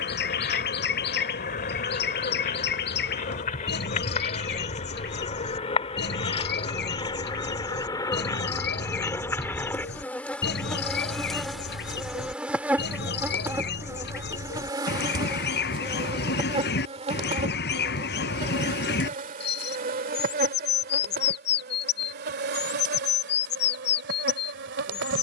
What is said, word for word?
(no speech)